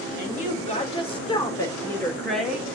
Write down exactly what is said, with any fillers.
And you've got to stop it, Peter Craig.